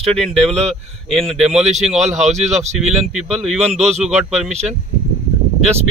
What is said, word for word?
in develop in demolishing all houses of civilian people, even those who got permission. Just